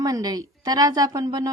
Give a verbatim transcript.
मंडळी, तर आज आपण बनव